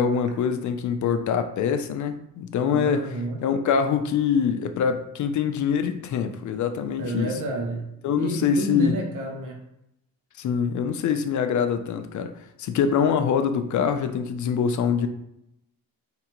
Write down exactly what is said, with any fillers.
alguma coisa, tem que importar a peça, né? Então é, é Uhum. um carro que é para quem tem dinheiro e tempo, É exatamente isso. verdade. Então eu não E sei tudo nele se, é caro mesmo. sim, eu não sei se me agrada tanto, cara. Se quebrar uma roda do carro, já tem que desembolsar um dinheiro.